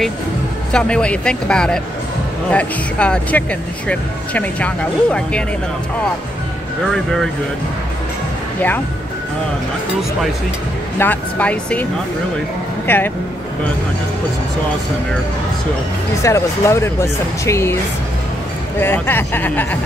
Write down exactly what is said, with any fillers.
Tell me what you think about it. Oh. That sh uh, chicken shrimp chimichanga. Ooh, I can't even yeah. talk. Very, very good. Yeah? Uh, not real spicy. Not spicy? Not really. Okay. But I just put some sauce in there. So you said it was loaded with some cheese. Lots of cheese.